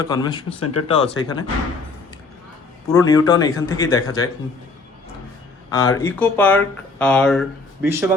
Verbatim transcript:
Convention সেন্টারটাও আছে এখানে, পুরো নিউ টাউন এখান থেকেই দেখা যায়। আর ইকো পার্ক আর বিশ্ব